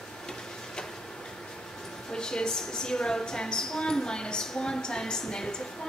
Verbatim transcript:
which is zero times one minus one times negative one.